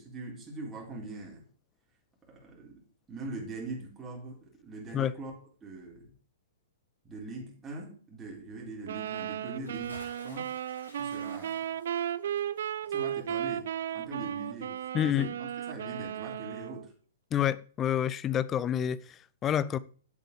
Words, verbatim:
Si tu, si tu vois combien, euh, même le dernier du club, le dernier ouais. club de, de Ligue un, de, je vais dire de Ligue un, de Premier Ligue, tu seras, ça va t'étonner en termes de budget. Mm-hmm. Je pense que ça vient des droits télé et autres. Ouais, ouais, ouais, je suis d'accord, mais voilà, comme,